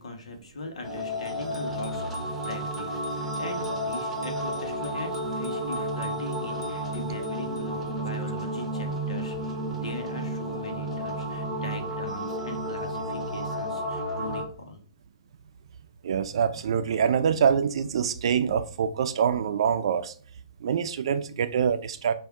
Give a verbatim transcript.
conceptual understanding and lots of practice. And students face difficulty in remembering long biology chapters. There are so many terms, diagrams, and classifications to recall. Yes, absolutely. Another challenge is uh, staying uh, focused on long hours. Many students get uh, distracted